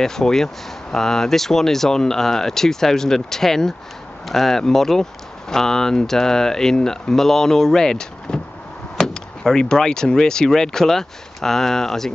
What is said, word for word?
for you. Uh, this one is on uh, a two thousand ten uh, model, and uh, in Milano red. Very bright and racy red colour, uh, as you can